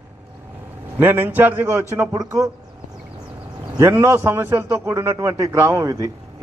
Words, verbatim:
నేను ఇన్ఛార్జిగా వచ్చినప్పుడు ఎన్నో సమస్యలతో కూడినటువంటి గ్రామం ఇది.